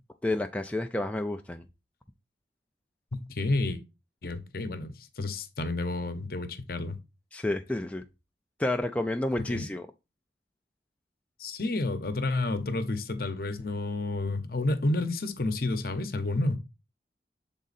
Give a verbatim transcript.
de las canciones que más me gustan. Ok, ok, bueno, entonces también debo, debo checarlo. Sí, sí, sí. Te lo recomiendo Ok. muchísimo. Sí, o- otra, otro artista tal vez no. O una- un artista desconocido, ¿sabes? ¿Alguno?